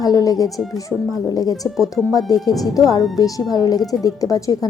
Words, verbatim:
ভালো লেগেছে, ভীষণ ভালো লেগেছে। প্রথমবার দেখেছি তো আরও বেশি ভালো লেগেছে। দেখতে পাচ্ছ এখানে